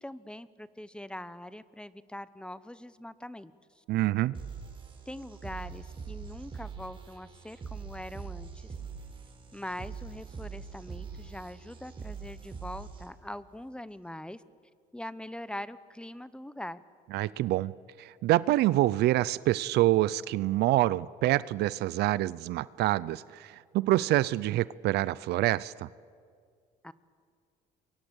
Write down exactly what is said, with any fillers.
Também proteger a área para evitar novos desmatamentos. Uhum. Tem lugares que nunca voltam a ser como eram antes, mas o reflorestamento já ajuda a trazer de volta alguns animais e a melhorar o clima do lugar. Ai, que bom. Dá para envolver as pessoas que moram perto dessas áreas desmatadas no processo de recuperar a floresta?